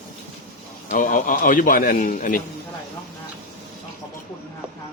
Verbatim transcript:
เอาเอาเอาเอายุบอลอันอันนี้